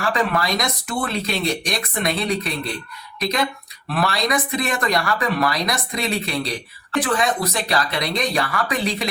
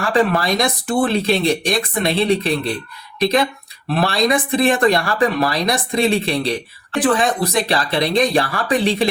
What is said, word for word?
यहाँ पे minus two लिखेंगे, एक्स नहीं लिखेंगे, ठीक है। माइनस थ्री है तो यहाँ पे माइनस थ्री लिखेंगे, जो है उसे क्या करेंगे यहाँ पे लिख